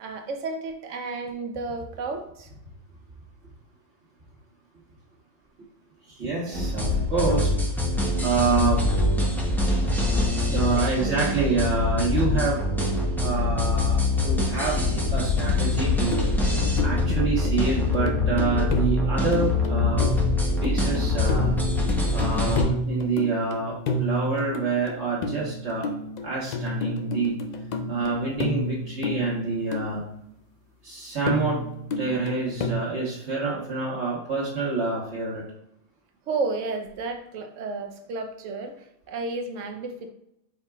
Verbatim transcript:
Uh, isn't it? And the crowds? Yes, of course. Uh, uh, exactly. Uh, you have uh, to have a strategy to actually see it, but uh, the other uh, pieces uh, uh, in the uh, lower were are just uh, as stunning. The uh, winning victory and the uh, Samot there is uh, is pheno- pheno- uh, personal uh, favorite. Oh, yes, that cl- uh, sculpture uh, is magnificent.